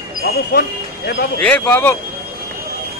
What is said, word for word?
Babu phone A Babu A Babu